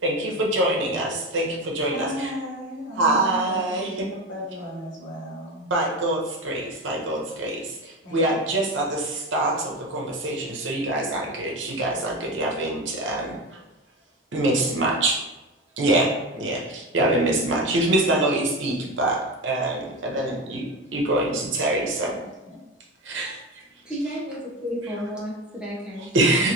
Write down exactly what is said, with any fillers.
Thank you for joining us. Thank you for joining us. Hi. Thank you for everyone as well. By God's grace, by God's grace. We are just at the start of the conversation, so you guys are good. You guys are good. You haven't um, missed much. Yeah, yeah. You haven't missed much. You've missed another speak, but um, and then you you go into Terry. So.